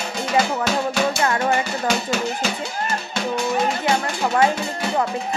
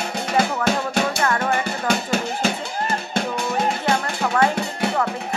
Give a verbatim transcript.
এই দেখো কথা বলতে বলতে আরও আরেকটা দল চলে এসেছে। তো এই যে আমরা সবাই মিলে কিন্তু অপেক্ষা